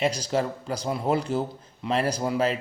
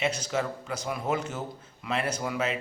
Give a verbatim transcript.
x square plus one whole cube minus one by